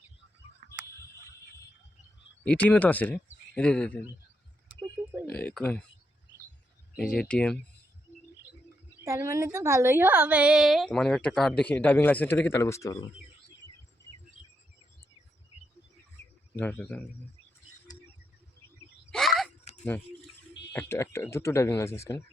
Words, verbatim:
ATM तो आसे रे दे दे दे कोई এই যে এটিএম তার মানে তো ভালোই হবে মানে একটা কার্ড দেখি ড্রাইভিং লাইসেন্সটা দেখি তাহলে বুঝতে পারবো একটা একটা দুটো ড্রাইভিং লাইসেন্স কেন